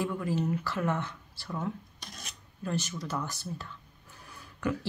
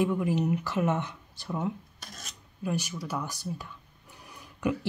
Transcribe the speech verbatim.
에이브그린 컬러처럼 이런 식으로 나왔습니다. 그럼